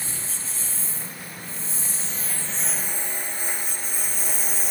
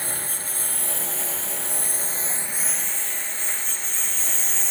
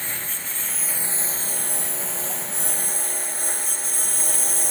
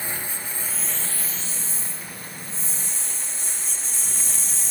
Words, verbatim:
(no speech)